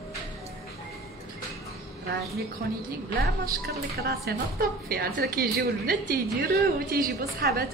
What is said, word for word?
راه لي كرونيتيك بلا ما نشكر لك راسي انا طب فيها، عرفتي كيجيو البنات تيديروا وتيجيبوا صحابات